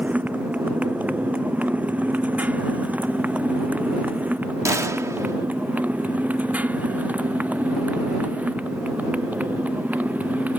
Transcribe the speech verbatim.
(no speech)